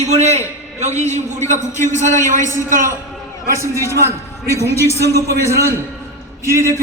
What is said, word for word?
이번에 여기 지금 우리가 국회의사당에 와 있으니까 말씀드리지만 우리 공직선거법에서는 비례대표